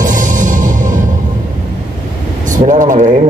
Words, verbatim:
بسم الله الرحمن الرحيم.